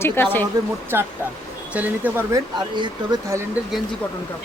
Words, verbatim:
ঠিক আছে, হবে মোট চারটা, চাইলে নিতে পারবেন। আর এই একটা হবে থাইল্যান্ডের গেঞ্জি কটন কাপড়,